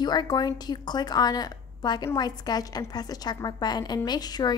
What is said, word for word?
you are going to click on black and white sketch and press the check mark button, and make sure